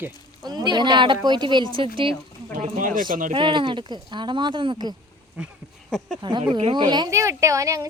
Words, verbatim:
ആടെ പോയിട്ട് വലിച്ചിട്ട് നടക്ക് ആടെ മാത്രം നിക്ക് അവിടെ വീണു പോലെ